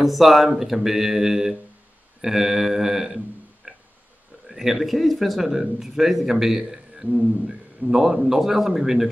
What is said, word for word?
enzyme, it can be uh, helicase, for instance, it can be non, not an enzyme, it can be